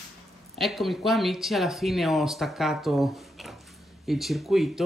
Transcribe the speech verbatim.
Eccomi qua amici, alla fine ho staccato il circuito